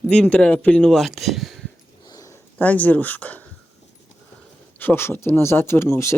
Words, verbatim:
Дім треба пильнувати. Так, Зірушка? Що, що, ти назад вернувся?